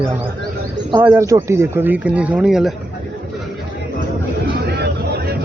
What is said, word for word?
ਆ ਯਾਰ ਝੋਟੀ ਦੇਖੋ ਤੁਸੀਂ ਕਿੰਨੀ ਸੋਹਣੀ ਗੱਲ ਹੈ।